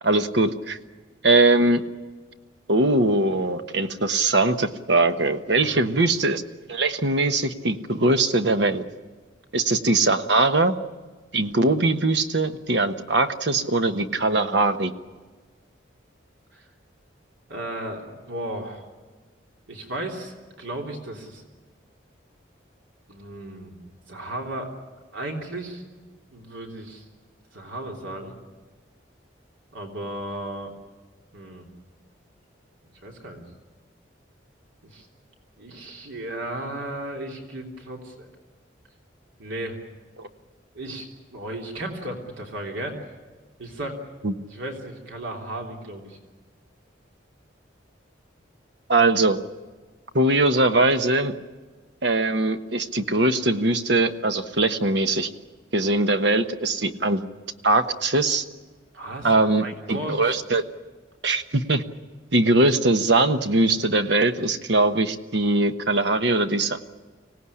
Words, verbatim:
Alles gut. Ähm, oh, interessante Frage. Welche Wüste ist flächenmäßig die größte der Welt? Ist es die Sahara, die Gobi-Wüste, die Antarktis oder die Kalahari? Äh, boah. Ich weiß, glaube ich, dass es hm, Sahara, eigentlich würde ich Sahara sagen, aber hm, ich weiß gar nicht. Ich, ich, ja, ich gehe trotz. Nee, ich, oh, ich kämpfe gerade mit der Frage, gell? Ich sag, ich weiß nicht, Kalahari, glaube ich. Also, kurioserweise ähm, ist die größte Wüste, also flächenmäßig gesehen der Welt, ist die Antarktis. Was? Oh Ähm, mein die Gott. größte, die größte Sandwüste der Welt ist, glaube ich, die Kalahari oder die Sahara.